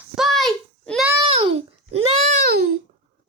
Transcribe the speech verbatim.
Pai, não! Não!